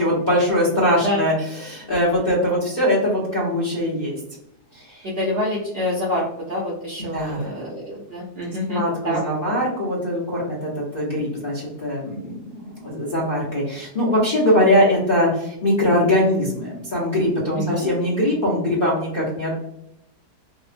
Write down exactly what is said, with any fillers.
вот большое, страшное, да. вот это вот все, это вот камбуча и есть. И доливали э, заварку, да, вот еще. Да. Э, да? Сладкую да. заварку, вот кормят этот гриб, значит, э, заваркой. Ну, вообще говоря, это микроорганизмы. Сам гриб, это он совсем не гриб, он к грибам никак не